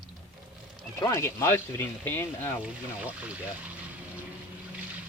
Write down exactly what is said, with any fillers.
I'm trying to get most of it in the pan. Oh, well, you know what? There we go.